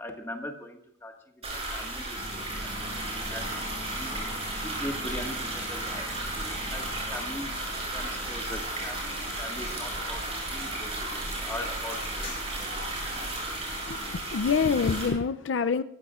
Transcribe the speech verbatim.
I remember going to Karachi with my family and we ate biryani together. My family comes closer. Family is not about eating, it's all about. Yes, you know, traveling